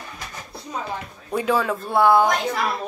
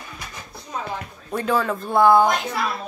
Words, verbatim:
We doing the vlog.